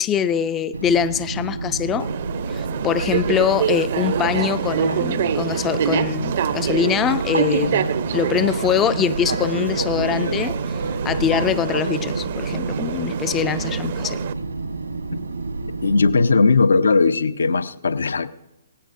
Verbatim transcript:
de, de lanzallamas casero. Por ejemplo, eh, un paño con, con, gaso, con gasolina, eh, lo prendo fuego y empiezo con un desodorante a tirarle contra los bichos, por ejemplo, como una especie de lanzallamas casero. Yo pensé lo mismo, pero claro, y si quemas parte de la